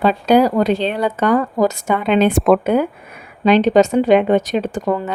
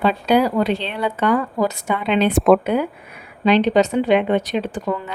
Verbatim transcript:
பட்டை ஒரு ஏலக்காய் ஒரு ஸ்டார் அனீஸ் போட்டு நைன்ட்டி பர்சன்ட் வேக வச்சு எடுத்துக்கோங்க.